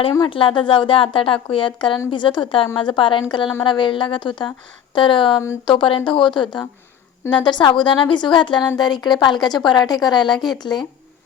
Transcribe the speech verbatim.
अरे म्हटलं आता जाऊ द्या, आता टाकूयात, कारण भिजत होता, माझं पारायण करायला मला वेळ लागत होता, तर तोपर्यंत होत होतं. नंतर साबुदाणा भिजू घातल्यानंतर इकडे पालकाचे पराठे करायला घेतले.